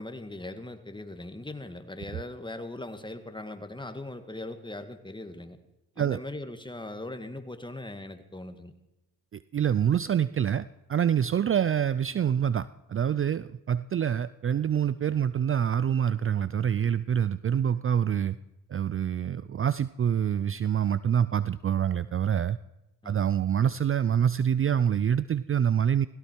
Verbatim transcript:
மாரி இங்க எதுவுமே தெரியறதில்லைங்க. இங்கன்னு இல்ல. வேற ஏதாவது வேற ஊர்ல அவங்க செயல்படுறாங்களான்னு பார்த்தீங்கன்னா, அதுவும் ஒரு பெரிய அளவுக்கு யாருக்கும் தெரியறதில்லைங்க. அந்த அது மாரி ஒரு விஷயம் அதோட நின்னு போச்சோன்னு எனக்கு தோணுதுங்க. இ இல்ல முழுசா நிக்கல. ஆனா நீங்க சொல்ற விஷயம் உண்மதான். அதாவது பத்துல ரெண்டு, மூணு பேர் மட்டும் தான் ஆர்வமா இருக்கிறாங்களே தவிர, ஏழு பேர் அது பெரும்போக்கா ஒரு அ ஒரு வாசிப்பு விஷயமா மட்டும் தான் பார்த்துட்டு போறாங்களே தவிர, அது ம். அவங்க மனசுல மனசு ரீதியா அவங்கள எடுத்துக்கிட்டு அந்த மழைநீர்